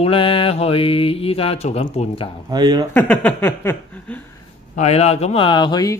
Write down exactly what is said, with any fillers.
咧去依家做緊半教。係啦，係啦，咁啊，佢依